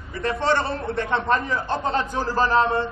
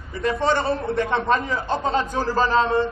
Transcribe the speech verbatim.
Mit der Forderung und der Kampagne Operation Übernahme